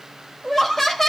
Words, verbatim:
What?